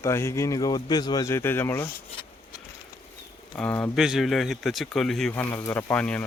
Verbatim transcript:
आता हे गिनी गवत भिजवायचं आहे, त्याच्यामुळं भिजवलं ही तर चिखल ही होणार, जरा पाणी येणार.